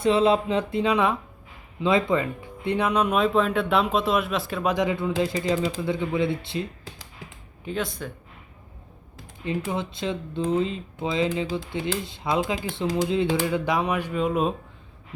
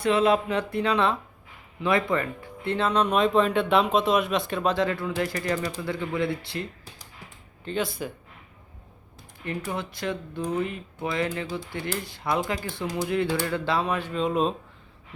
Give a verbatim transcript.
হলো আপনার তিন আনা নয় পয়েন্ট তিন আনা নয় পয়েন্টের দাম কত আসবে আজকের বাজার রেট অনুযায়ী সেটি আমি আপনাদেরকে বলে দিচ্ছি। ঠিক আছে, ইন্টু হচ্ছে দুই পয়েন্ট একত্রিশ, হালকা কিছু মজুরি ধরে এটার দাম আসবে হলো